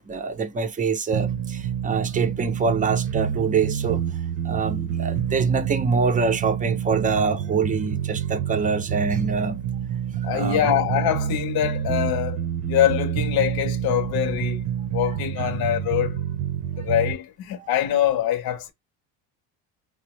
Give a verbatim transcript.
uh, that my face uh, uh, stayed pink for last uh, two days. So um, uh, there's nothing more uh, shopping for the Holi, just the colors and uh, Uh, yeah, um, I have seen that uh, you are looking like a strawberry walking on a road, right? I know, I have seen.